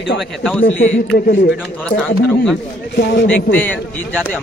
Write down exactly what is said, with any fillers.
Video में कहता हूँ, इसलिए वीडियो में थोड़ा शांत रहूंगा। देखते हैं जीत जाते हम।